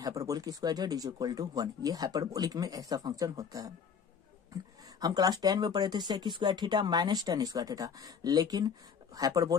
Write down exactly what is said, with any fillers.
Hyperbolic square Z is equal to one. ये hyperbolic में ऐसा फंक्शन होता है। हम क्लास टेन में पढ़े थे sec square theta minus ten square theta, लेकिन हाइपरबोलिक